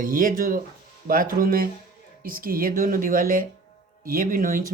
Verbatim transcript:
ये जो बाथरूम है इसकी ये दोनों दीवारें ये भी नौ इंच